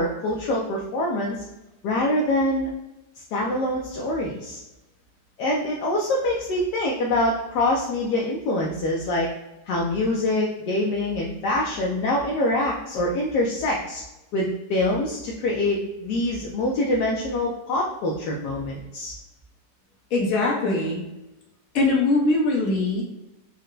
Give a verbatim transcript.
or cultural performance rather than standalone stories. And it also makes me think about cross media influences like how music, gaming, and fashion now interacts or intersects with films to create these multidimensional pop culture moments. Exactly. And a movie release